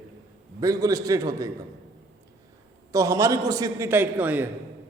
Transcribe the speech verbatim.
बिल्कुल स्ट्रेट होते एकदम। तो हमारी कुर्सी इतनी टाइट क्यों आई है?